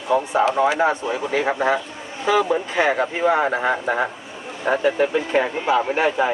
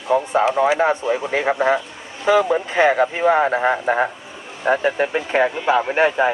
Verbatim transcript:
ของสาวน้อยหน้าสวยคนนี้ครับนะฮะเธอเหมือนแขกอะพี่ว่านะฮะนะฮะแต่จะเป็นแขกหรือเปล่าไม่แน่ใจ